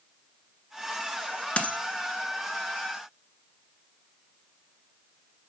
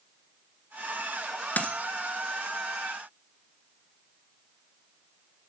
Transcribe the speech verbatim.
(no speech)